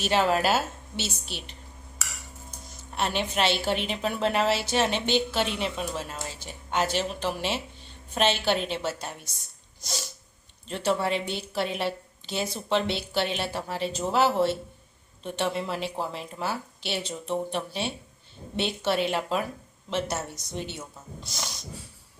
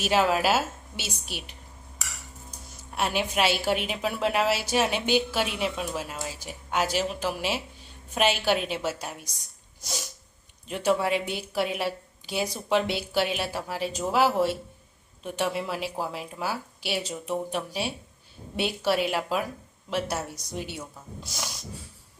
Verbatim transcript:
Jirawala biscuit. આને fry કરીને પણ બનાવાય છે અને બેક કરીને પણ બનાવાય છે. આજે હું તમને ફ્રાય કરીને બતાવીશ. જો તમારે બેક કરેલા ગેસ ઉપર બેક કરેલા તમારે જોવા હોય તો તમે મને કોમેન્ટમાં કહેજો, તો હું તમને બેક કરેલા પણ બતાવીશ વિડીયોમાં.